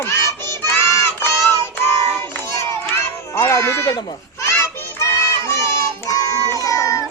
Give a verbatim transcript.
ముద్దు పెట్టమ్మా.